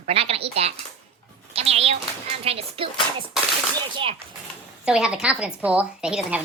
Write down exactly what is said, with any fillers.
We're not gonna eat that. Come here, you. I'm trying to scoop in this computer chair. So we have the confidence pool that he doesn't have